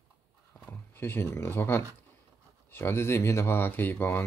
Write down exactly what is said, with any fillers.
好，谢谢你们的收看。喜欢这支影片的话，可以帮忙